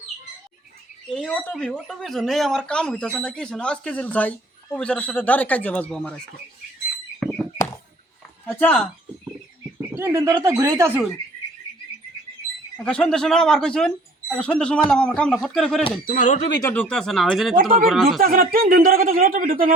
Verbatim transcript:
এই অটোবি অটোবির জন্য আমার কাম হইতেছে না কিছু না। আজকে যে যাই ও বেচারার সাথে ডাইরেক্ট কাজে বাঁচবো আমার আজকে। আচ্ছা তিন দিন ধরে তো ঘুরেই আসুন, একটা সন্ধ্যের সময় আমার কইছুন, একটা সন্ধ্যের সময় আমার কামটা ফট করে করে দেন। তোমার অটোবি তো ঢুকতেছে না, ওই জন্য ঢুকতেছে না। তিন দিন ধরে কথা অটোবি ঢুকতে